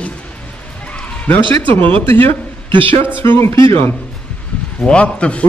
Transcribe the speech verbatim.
Da steht doch mal, warte hier, Geschäftsführung Pigan. What the fuck?